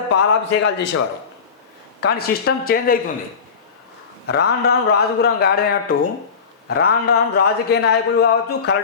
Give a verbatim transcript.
పాలాభిషేకాలు చేసేవారు. కానీ సిస్టమ్ చేంజ్ అవుతుంది. రాను రాను రాజుగురం గాడినట్టు రాను రాను రాజకీయ నాయకులు కావచ్చు,